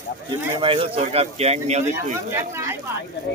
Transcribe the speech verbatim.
คลิปใหม่ๆสดๆครับแกงเหนียวได้คุย